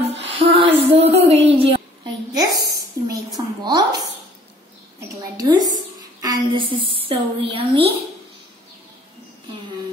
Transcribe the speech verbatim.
Here's the video. Like this, you make some balls, like laddus, and this is so yummy. And